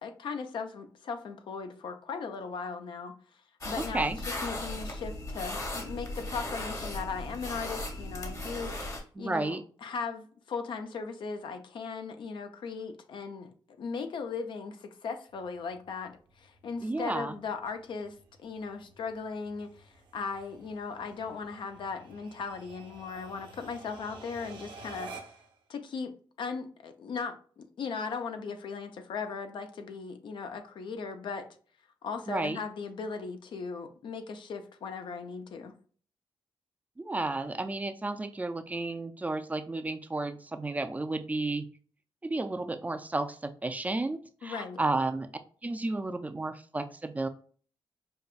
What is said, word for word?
uh, kind of self self-employed for quite a little while now, but now Okay. it's just making the shift to make the proclamation that I am an artist. You know, I do, you know, Right. have full-time services. I can, you know, create and make a living successfully like that instead Yeah. of the artist, you know, struggling. I, you know, I don't want to have that mentality anymore. I want to put myself out there and just kind of to keep un not, you know, I don't want to be a freelancer forever. I'd like to be, you know, a creator, but also to Right. have the ability to make a shift whenever I need to. Yeah. I mean, it sounds like you're looking towards like moving towards something that w- would be maybe a little bit more self-sufficient, Right. um, and gives you a little bit more flexibility